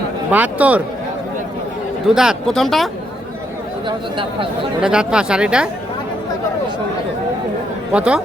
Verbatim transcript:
বাহাত্তর দুধাত। প্রথমটা ওটা দাঁত পাঁচ, আর এটা কত?